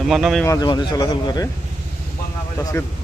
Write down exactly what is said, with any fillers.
মানামি মাঝে মাঝে চলাচল করে। আজকে